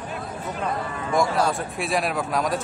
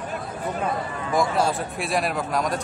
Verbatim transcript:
বকনা দর্শক, ফিজিয়ানের বকনা। আমাদের